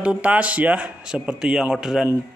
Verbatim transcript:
tuntas ya, seperti yang orderan